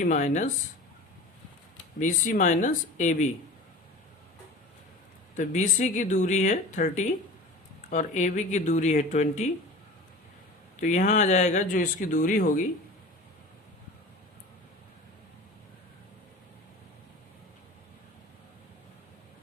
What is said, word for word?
Minus B C minus A B. तो B C की दूरी है थर्टी और ए बी की दूरी है ट्वेंटी। तो यहाँ आ जाएगा जो इसकी दूरी होगी